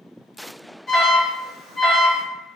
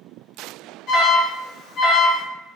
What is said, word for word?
(no speech)